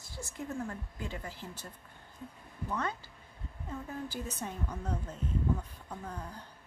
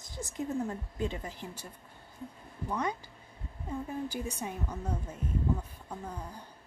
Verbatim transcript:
It's just giving them a bit of a hint of white, and we're going to do the same on the leaf, on the on the